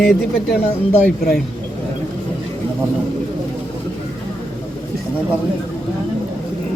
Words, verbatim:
ഇതിനെ പറ്റിയാണ് എന്താ അഭിപ്രായം? പറഞ്ഞു